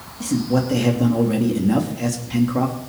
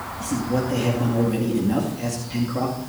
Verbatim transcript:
Isn't what they have done already enough? Asked Pencroft.